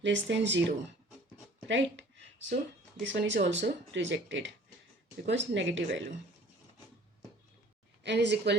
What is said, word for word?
less than zero, right? So this one is also rejected because negative value. N is equal